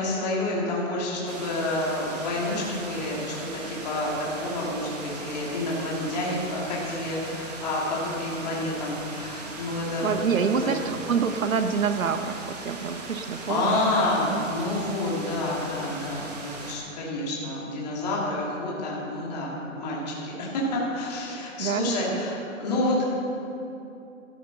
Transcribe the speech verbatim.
воюют там больше, чтобы войнушки были, что-то типа такого, может быть, или инопланетяне ходили а, по другим планетам. Ну, это... Вот, нет, ему, знаешь, он был фанат динозавров, вот я прям точно помню. А, ну вот, да, да, да, конечно, динозавры, охота, ну да, мальчики. Да, да, Слушай, да. ну вот